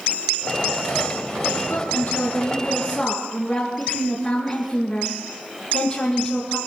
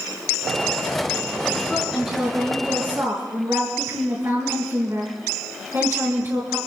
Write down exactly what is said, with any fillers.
Cook until the noodle is soft and rub between the thumb and finger. Then turn into a puff.